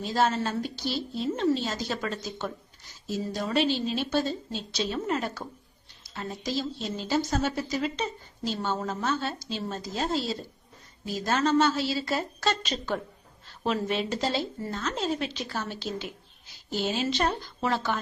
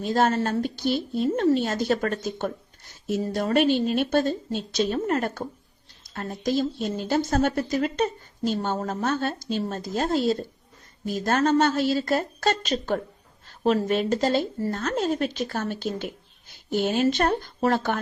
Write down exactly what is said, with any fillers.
மீதான நம்பிக்கையை இன்னும் நீ அதிகப்படுத்திக்கொள். இதோடு நீ நினைப்பது நிச்சயம் நடக்கும். அனைத்தையும் என்னிடம் சமர்ப்பித்து விட்டு நீ மௌனமாக நிம்மதியாக இரு. நிதானமாக இருக்க கற்றுக்கொள். உன் வேண்டுதலை நான் நிறைவேற்றி காமிக்கின்றேன். ஏனென்றால் உனக்கான